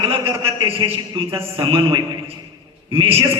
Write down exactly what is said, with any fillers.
चांगलं करतात त्याच्याशी तुमचा समन्वय पाहिजे. मेसेज